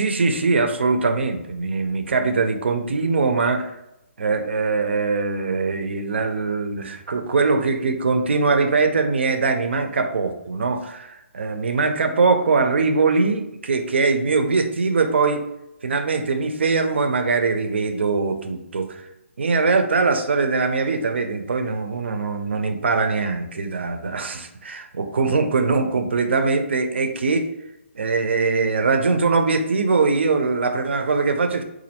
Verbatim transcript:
Sì, sì, sì, assolutamente. Mi, mi capita di continuo, ma eh, eh, la- l- quello che, che continuo a ripetermi è: dai, mi manca poco, no? Eh, mi manca poco, arrivo lì, che, che è il mio obiettivo, e poi finalmente mi fermo e magari rivedo tutto. In realtà la storia della mia vita, vedi, poi non- uno non, non impara neanche da, da- o comunque non completamente, è che eh, raggiunto un obiettivo, io la prima cosa che faccio è